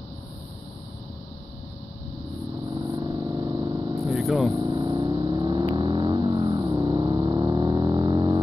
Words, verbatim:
There you go.